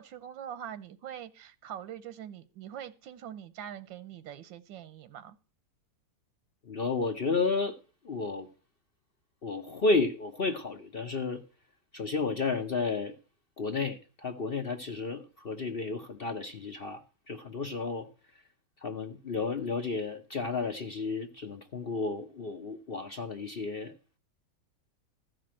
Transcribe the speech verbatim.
去工作的话，你会考虑就是你你会听从你家人给你的一些建议吗？然后我觉得我我会我会考虑，但是首先我家人在国内，他国内他其实和这边有很大的信息差，就很多时候他们了了解加拿大的信息只能通过我我网上的一些